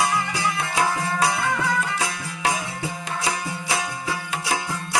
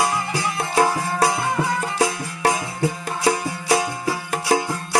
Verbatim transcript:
(no speech)